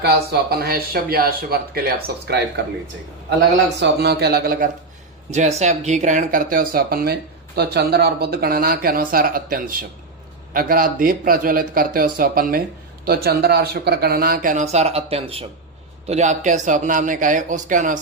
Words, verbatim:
का स्वप्न है शुभ या अशुभ अर्थ के लिए आप सब्सक्राइब कर लीजिएगा। अलग अलग स्वप्नों के अलग अलग अर्थ, जैसे आप घी ग्रहण करते हो स्वप्न में तो चंद्र और बुध गणना के अनुसार अत्यंत शुभ। अगर आप दीप प्रज्वलित करते हो स्वप्न में तो चंद्र और शुक्र गणना के अनुसार अत्यंत शुभ। तो जो आपके स्वप्न आपने कहे उसके अनुसार